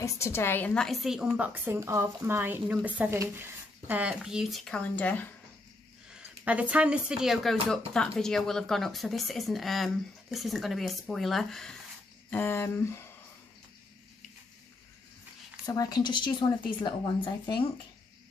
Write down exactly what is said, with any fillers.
is today, and that is the unboxing of my number seven uh, beauty calendar. By the time this video goes up, that video will have gone up, so this isn't um this isn't going to be a spoiler. Um, so I can just use one of these little ones, I think.